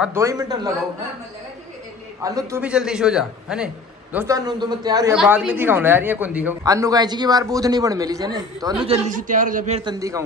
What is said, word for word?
हाँ दो ही मिनट लगाओ अनु तू भी जल्दी सो जा है ने दोस्तों अनु तो मैं तैयार हुआ बाद में दिखाऊंगा यार ये कौन दिखाऊं अनु का की बार बूथ नहीं बन मिली जाने तो अनु जल्दी से तैयार हो जा फिर तन दिखाऊं